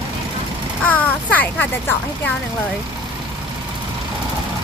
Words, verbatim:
เออใส่ค่ะแต่เจาะให้แก้วหนึ่งเลย